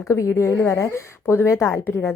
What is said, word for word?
നമുക്ക് വീഡിയോയിൽ വരാൻ പൊതുവേ താല്പര്യമില്ല.